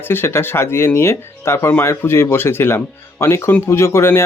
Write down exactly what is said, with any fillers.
সেটা সাজিয়ে নিয়ে তারপর মায়ের পুজোয় বসেছিলাম। অনেকক্ষণ পুজো করে নেওয়া